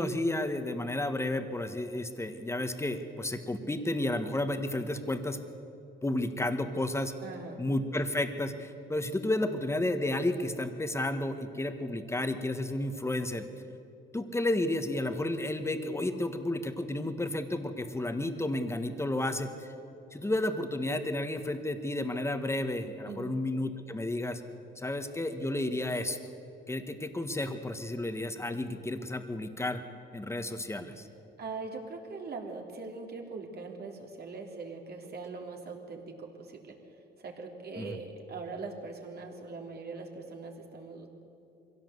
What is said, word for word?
Así ya de, de manera breve, por así, este, ya ves que pues se compiten y a lo mejor hay diferentes cuentas publicando cosas Ajá. muy perfectas, pero si tú tuvieras la oportunidad de, de alguien que está empezando y quiere publicar y quiere hacerse un influencer, ¿tú qué le dirías? Y a lo mejor él, él ve que, oye, tengo que publicar contenido muy perfecto porque fulanito, menganito lo hace. Si tú tuvieras la oportunidad de tener a alguien enfrente de ti de manera breve, a lo mejor en un minuto, que me digas, ¿sabes qué? Yo le diría esto. ¿Qué, qué, qué consejo, por así decirlo, le dirías a alguien que quiere empezar a publicar en redes sociales? Ah, yo creo que la verdad, si alguien quiere publicar en redes sociales, sería que sea lo más auténtico posible. O sea, creo Ujú. que ahora las personas, o la mayoría de las personas, estamos